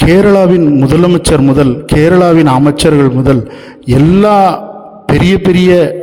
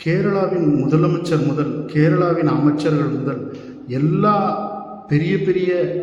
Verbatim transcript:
கேரளாவின் முதலமைச்சர் முதல் கேரளாவின் அமைச்சர்கள் முதல் எல்லா பெரிய பெரிய